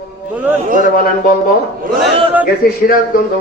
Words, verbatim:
বলেন বলবো গেছি সিরাজগঞ্জ